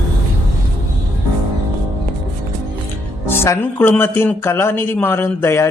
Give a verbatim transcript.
Sun குழுமத்தின் கலாநிதிமாரும் தயாரித்த